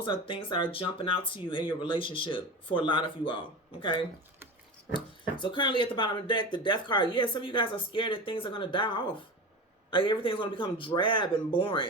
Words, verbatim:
are things that are jumping out to you in your relationship for a lot of you all, okay? So currently at the bottom of the deck, the Death card. Yeah, some of you guys are scared that things are going to die off. Like everything's going to become drab and boring.